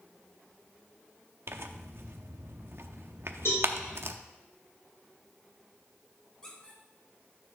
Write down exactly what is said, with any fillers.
(no speech)